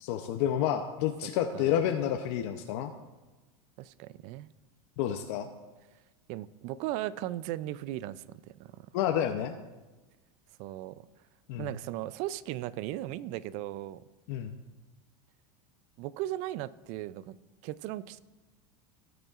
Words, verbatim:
そうそう。でもまあ、どっちかって選べんならフリーランスかな。確かにね。どうですか？いや、もう僕は完全にフリーランスなんだよな。まあ、だよね。そう。なんかうん。その組織の中にいるのもいいんだけど、うん。僕じゃないなっていうのが結論き